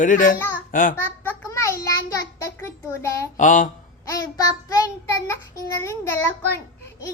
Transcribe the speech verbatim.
ആ പപ്പ തന്നെ നിങ്ങൾ